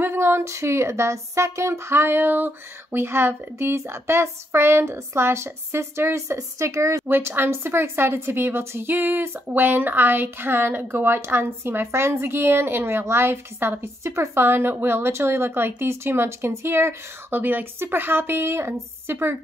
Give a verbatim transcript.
Moving on to the second pile, we have these best friend slash sisters stickers, which I'm super excited to be able to use when I can go out and see my friends again in real life, because that'll be super fun. We'll literally look like these two munchkins here. We'll be like super happy and super